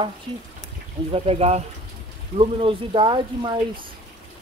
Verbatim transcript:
parte, a gente vai pegar luminosidade, mas